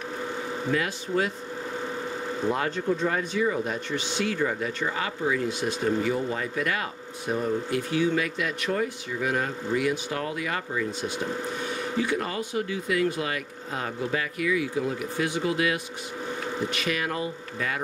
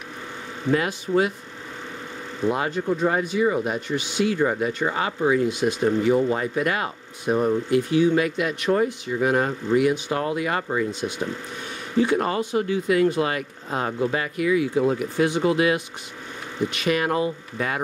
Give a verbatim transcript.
mess with logical drive zero. That's your C drive. That's your operating system. You'll wipe it out. So if you make that choice, you're going to reinstall the operating system. You can also do things like uh, go back here. You can look at physical disks, the channel, battery.